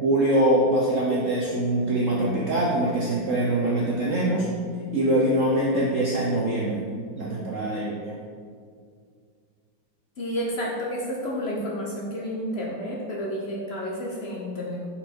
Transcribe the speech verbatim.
Julio básicamente es un clima tropical como el que siempre normalmente tenemos y luego nuevamente empieza en noviembre, la temporada de lluvia. Sí, exacto. Esa es como la información que vi en internet, pero dije, a veces en internet